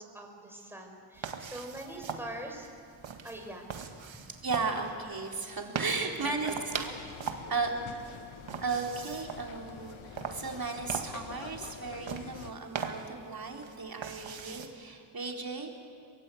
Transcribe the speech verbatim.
of the sun. So many stars. Uh, yeah. Yeah, okay. So many uh, okay, um so many stars varying the mo- amount of light they are really radiate